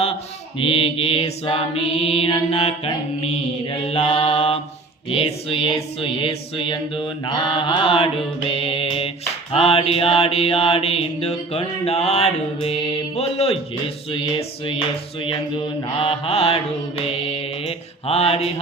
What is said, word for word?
ಹೀಗೆ ಸ್ವಾಮಿ ನನ್ನ ಕಣ್ಣೀರೆಲ್ಲ ಯೇಸು ಯೇಸು ಯೇಸು ಎಂದು ನಾ ಹಾಡುವೆ, ಹಾಡಿ ಹಾಡಿ ಹಾಡಿ ಎಂದು ಕೊಂಡಾಡುವೆ. ಬೋಲೋ ಯೇಸು ಯೇಸು ಯೇಸು ಎಂದು ನಾ ಹಾಡುವೆ, ಹಾಡಿ